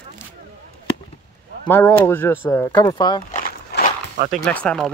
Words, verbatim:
My role was just uh, cover fire. I think next time I'll